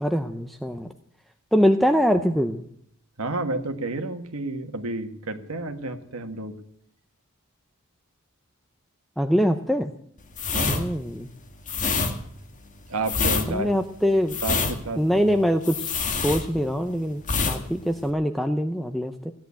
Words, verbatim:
अरे हमेशा यार। तो मिलते हैं ना यार किसी दिन। हाँ हाँ, मैं तो कह ही रहा हूँ कि अभी करते हैं अगले हफ्ते हम लोग। अगले हफ्ते। हम्म। आप अगले साथ हफ्ते। साथ के साथ। नहीं नहीं, मैं कुछ सोच नहीं रहा हूँ, लेकिन हाँ ठीक है, समय निकाल लेंगे अगले हफ्ते।